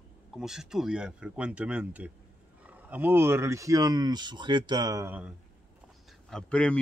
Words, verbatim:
como se estudia frecuentemente, a modo de religión sujeta a premios